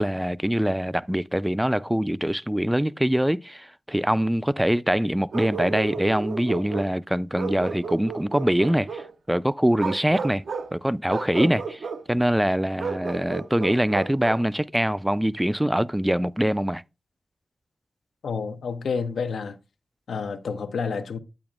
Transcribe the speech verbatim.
là kiểu như là đặc biệt tại vì nó là khu dự trữ sinh quyển lớn nhất thế giới. Thì ông có thể trải nghiệm một đêm tại đây để ông ví dụ như là Cần Cần Giờ thì cũng cũng có biển này, rồi có khu rừng sát này, rồi có đảo khỉ này. Cho nên là là tôi nghĩ là ngày thứ ba ông nên check out và ông di chuyển xuống ở Cần Giờ một đêm ông à. Ồ, ok, vậy là ờ, tổng hợp lại là chúng